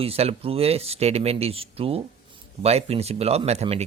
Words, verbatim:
we shall prove a statement is true by principle of mathematics.